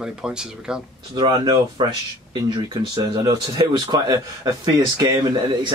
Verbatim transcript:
many points as we can. So there are no fresh injury concerns. I know today was quite a, a fierce game, and, and it's